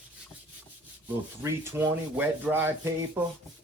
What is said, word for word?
Little three twenty wet dry paper.